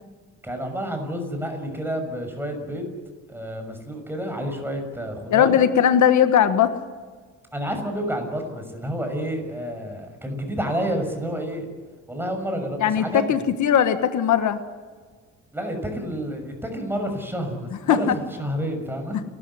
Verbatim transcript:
كان عباره عن رز مقلي كده بشويه بيض آه، مسلوق كده عليه شويه آه، يا راجل خضار. الكلام ده بيوجع البطن. انا عارف انه بيوجع البطن، بس اللي هو ايه آه، كان جديد عليا، بس اللي هو ايه والله اول مره اجربه بس يعني يتاكل عجبني. كتير ولا يتاكل مرة؟ لا يتاكل يتاكل مره في الشهر، بس مره في الشهرين، فاهمه؟